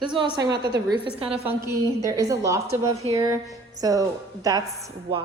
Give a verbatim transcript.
This is what I was talking about, that the roof is kind of funky. There is a loft above here, so that's why.